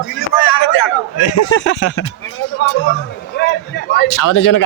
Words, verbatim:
আমাদের জন্য